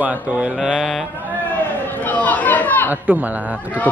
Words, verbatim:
Waduh, elek. Aduh, malah ketutup.